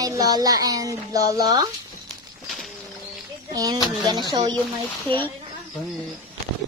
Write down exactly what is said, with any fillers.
My Lola and Lolo. And I'm gonna show you my cake.